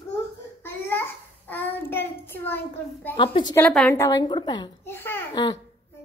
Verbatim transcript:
அப்பச்சிக்கெல்லாம் பேண்டா வாங்கி கொடுப்பேன்.